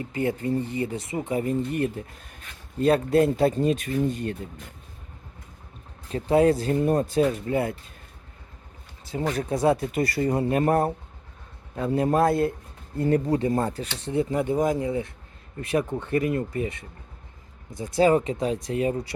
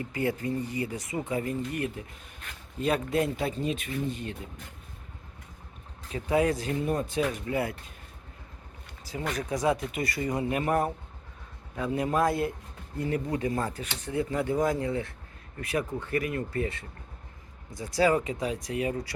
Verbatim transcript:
Піпет, він їде, сука, він їде. Як день, так ніч він їде, блядь. Китаєць гімно, це ж, блядь. Це може казати той, що його не мав, а немає і не буде мати. Що сидить на дивані лише і всяку херню пише. За цього китайця я ручаю.